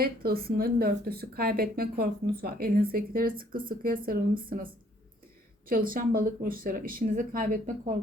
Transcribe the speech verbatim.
Evet, tılsımların dörtlüsü. Kaybetme korkunuz var. Elinizdekilere sıkı sıkıya sarılmışsınız. Çalışan balık burçları. İşinizi kaybetme korkunuz